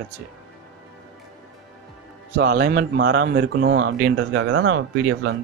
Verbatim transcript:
ஆச்சு. So alignment மாறாமல் இருக்கணும் அப்படின்றதுக்காக தான் நம்ம பிடிஎஃப்ல வந்து